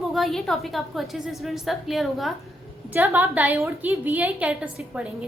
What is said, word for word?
होगा ये टॉपिक आपको अच्छे से स्टूडेंट्स सब क्लियर होगा जब आप डायोड की वी आई कैरेक्टरिस्टिक पढ़ेंगे।